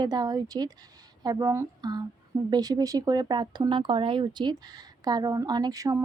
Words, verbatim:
দেওয়া উচিত এবং বেশি বেশি করে প্রার্থনা করাই উচিত, কারণ অনেক সময়